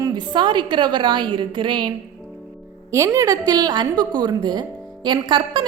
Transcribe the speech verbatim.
விசாரிக்கிறவராயிருக்கிறேன். என்னிடத்தில் அன்பு கூர்ந்து என் கற்பனை